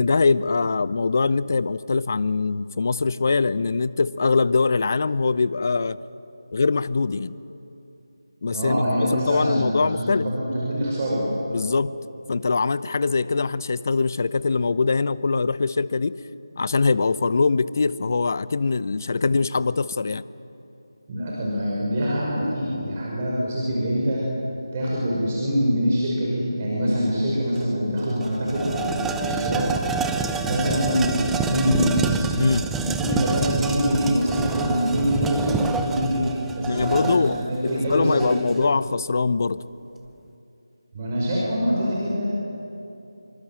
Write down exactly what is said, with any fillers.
ده هيبقى موضوع النت هيبقى مختلف عن في مصر شوية، لأن النت في أغلب دول العالم هو بيبقى غير محدود يعني. بس هنا في اه، مصر الناس طبعا الموضوع مختلف. بتفكر في ان هي تكسره. بالظبط، فانت لو عملت حاجه زي كده محدش هيستخدم الشركات اللي موجوده هنا، وكله هيروح للشركه دي عشان هيبقى اوفر لهم بكتير، فهو اكيد إن الشركات دي مش حابه تخسر يعني. لا طب ما يعني ليها حل، في حلها البسيط اللي انت تاخد الرسوم من الشركه دي. يعني مثلا الشركه مثلا لو بتاخد لو هتاخد اشتراك مثلا امم اشتراك في في حاجه في في اشتراك في يعني برضو في بالنسبه لهم هيبقى مدارس. الموضوع خسران برضو. ما انا شايف هم كده كده